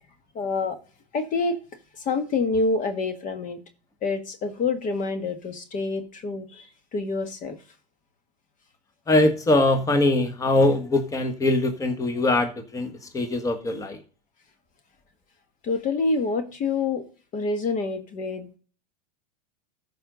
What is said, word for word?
Uh, I take something new away from it. It's a good reminder to stay true to yourself. Uh, it's uh, funny how book can feel different to you at different stages of your life. Totally what you resonate with